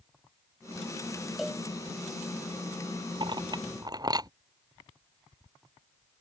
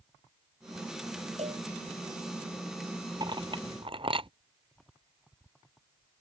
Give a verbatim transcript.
(no speech)